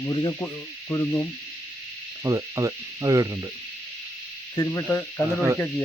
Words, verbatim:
മുരിങ്ങ കുരുങ്ങും അതെ അതെ അത് കേട്ടിട്ടുണ്ട് തിരുമ്മിട്ട് കണ്ണിൽ ഒഴിക്കുക ചെയ്യുക.